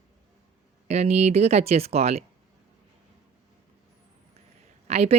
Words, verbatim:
ఇలా నీట్గా కట్ చేసుకోవాలి. అయిపోయింది.